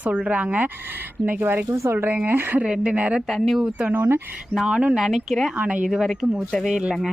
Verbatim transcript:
சொல்கிறாங்க. இன்றைக்கி வரைக்கும் சொல்கிறேங்க, ரெண்டு நேரம் தண்ணி ஊற்றணும்னு நானும் நினைக்கிறேன். ஆனால் இது வரைக்கும் ஊற்றவே இல்லைங்க.